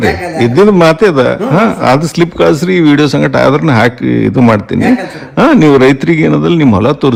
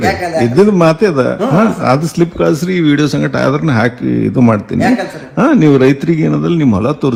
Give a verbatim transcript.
ಇದ್ದಿದ್ದು ಮಾತೇದ ಅದು slip ಕಳ್ಸ್ರಿ video ಸಂಗಟ ಆದ್ರೆ ಹಾಕಿ ಇದು ಮಾಡ್ತೀನಿ. ನೀವು ರೈತರಿಗೆ ಏನದಲ್ಲಿ ನಿಮ್ ಹೊಲ ತೋರಿಸಿ